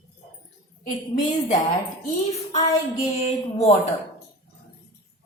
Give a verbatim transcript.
It means that if I get water,